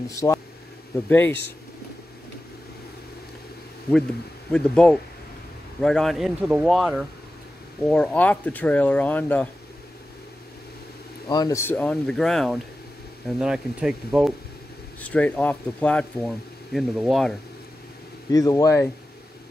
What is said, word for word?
slide the base with the with the boat right on into the water, or off the trailer onto on the on the ground, and then I can take the boat straight off the platform into the water. Either way,